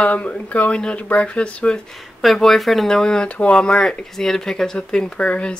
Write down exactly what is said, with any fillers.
Um, going out to breakfast with my boyfriend, and then we went to Walmart because he had to pick up something for his